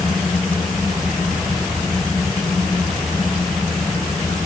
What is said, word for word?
(no speech)